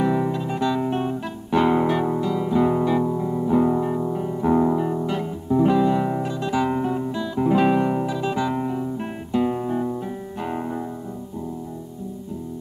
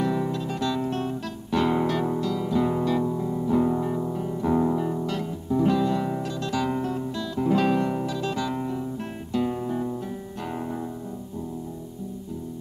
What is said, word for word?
(no speech)